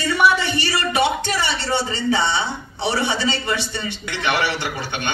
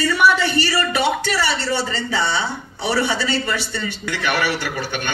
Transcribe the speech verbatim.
ಸಿನಿಮಾದ hero doctor ಆಗಿರೋದ್ರಿಂದ ಅವರು ಹದಿನೈದು ವರ್ಷದ ಅವರೇ ಉತ್ತರ ಕೊಡ್ತಾರೆ.